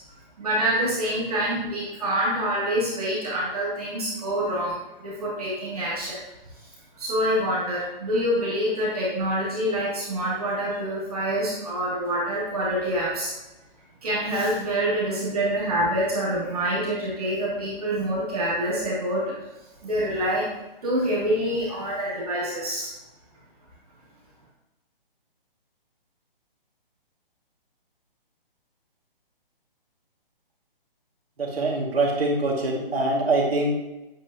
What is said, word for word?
But at the same time, we can't always wait until things go wrong before taking action. So I wonder, do you believe that technology like smart water purifiers or water quality apps can help build disciplined habits, or might it take a people more careless about they rely too heavily on devices? That's an interesting question, and I think